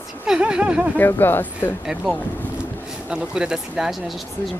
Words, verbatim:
Eu gosto. É bom. Na loucura da cidade, né? A gente precisa de um